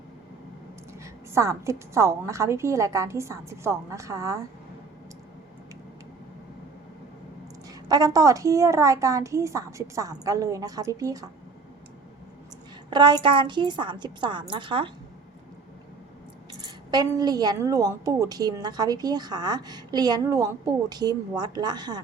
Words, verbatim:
สามสิบสองนะคะพี่ๆรายการที่สามสิบสองนะคะไปกันต่อที่รายการที่สามสิบสามกันเลยนะคะพี่ๆค่ะรายการที่สามสิบสามนะคะเป็นเหรียญหลวงปู่ทิมนะคะพี่ๆค่ะเหรียญหลวงปู่ทิมวัดละหาร